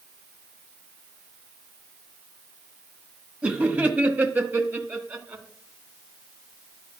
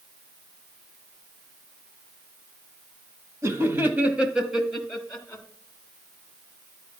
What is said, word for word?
(no speech)